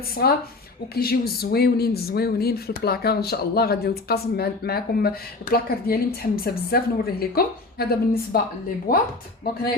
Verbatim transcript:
صغار وكيجيو زويونين زويونين في البلاكار. ان شاء الله غادي نتقاسم معكم البلاكار ديالي، متحمسه بزاف نوريه لكم. هذا بالنسبه لي بواط. دونك هنايا